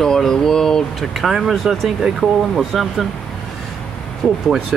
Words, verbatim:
side of the world, Tacomas I think they call them or something. four point seven